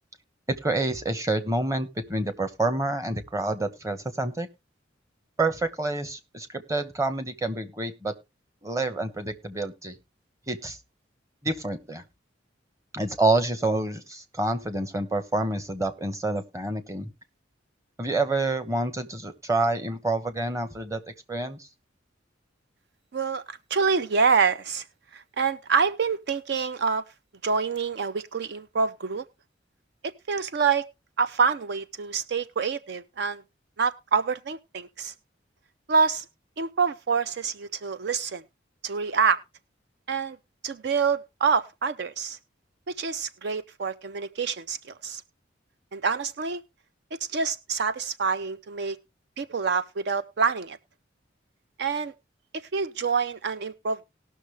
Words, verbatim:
It creates a shared moment between the performer and the crowd that feels authentic. Perfectly s- scripted comedy can be great, but live unpredictability hits different there. It's also shows confidence when performers adapt instead of panicking. Have you ever wanted to try improv again after that experience? Well, actually, yes. And I've been thinking of joining a weekly improv group. It feels like a fun way to stay creative and not overthink things. Plus, improv forces you to listen, to react, and to build off others, which is great for communication skills. And honestly, it's just satisfying to make people laugh without planning it. And if you join an improv